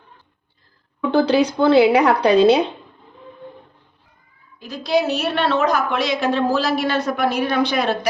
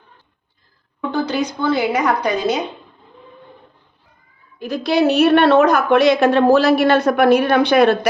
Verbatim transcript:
To three spoon ಎಣ್ಣೆ ಹಾಕ್ತಾ ಇದ್ದೀನಿ. ಇದಕ್ಕೆ ನೀರನ್ನ ನೋಡಿ ಹಾಕ್ಕೊಳ್ಳಿ, ಯಾಕಂದರೆ ಮೂಲಂಗಿನಲ್ಲಿ ಸ್ವಲ್ಪ ನೀರಿನ ಅಂಶ ಇರುತ್ತೆ.